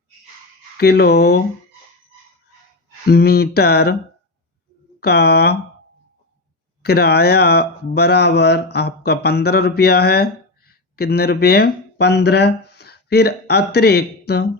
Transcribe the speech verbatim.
Kilometre का किराया बराबर आपका पंद्रह रुपया है। कितने रुपये? पंद्रह। फिर अतिरिक्त